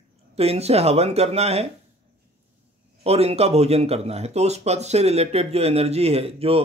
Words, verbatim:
तो इनसे हवन करना है और इनका भोजन करना है। तो उस पद से रिलेटेड जो एनर्जी है, जो